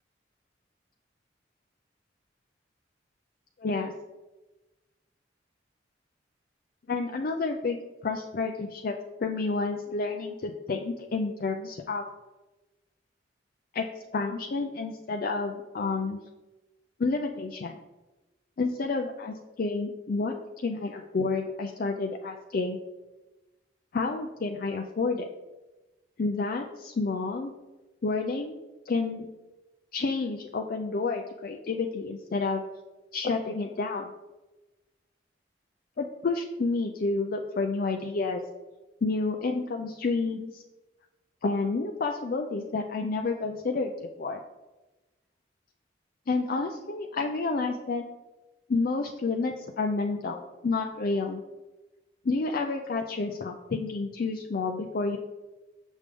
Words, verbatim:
Yes. And another big prosperity shift for me was learning to think in terms of expansion instead of um, limitation. Instead of asking, what can I afford? I started asking, how can I afford it? That small wording can change, open door to creativity instead of shutting it down. It pushed me to look for new ideas, new income streams, and new possibilities that I never considered before. And honestly, I realized that most limits are mental, not real. Do you ever catch yourself thinking too small before you?